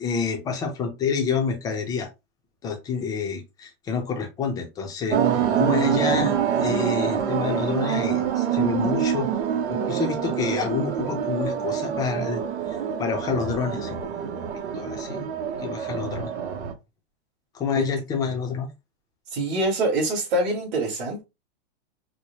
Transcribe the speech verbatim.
eh, pasan frontera y llevan mercadería, entonces, ti eh, que no corresponde. Entonces, como es allá, eh, el tema de la aduana, eh, se ve mucho. Incluso he visto que algunos ocupan como unas cosas para para bajar los drones, sí. He visto así, que bajan los drones. ¿Cómo es allá el tema de los drones? Sí, eso eso está bien interesante.